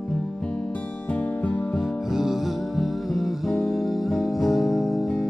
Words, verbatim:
(no speech)